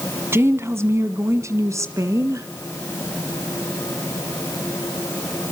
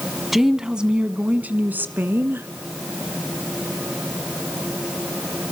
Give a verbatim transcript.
Jane tells me you're going to New Spain?